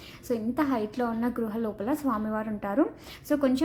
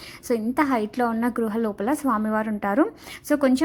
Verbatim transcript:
So ఇంత హైట్లో ఉన్న గృహ లోపల స్వామివారు ఉంటారు. సో కొంచెం